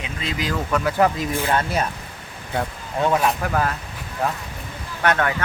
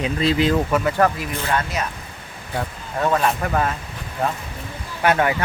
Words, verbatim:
เห็นรีวิวคนมาชอบรีวิวร้านเนี่ยครับเออวันหลังค่อยมาเนาะป้าหน่อย